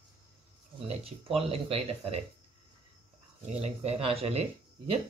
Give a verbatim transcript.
xam ne ci pôle lañ koy defaree nii lañ koy rangeler yëpp